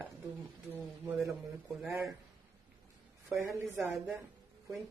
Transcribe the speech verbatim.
do, do modelo molecular foi realizada com